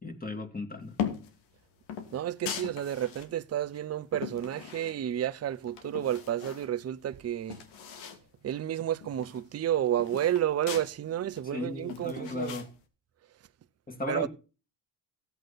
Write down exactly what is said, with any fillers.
y todo iba apuntando. No, es que sí, o sea, de repente estás viendo un personaje y viaja al futuro o al pasado y resulta que él mismo es como su tío o abuelo o algo así, ¿no? Y se vuelve sí, bien confuso. Claro. Estaba... Pero...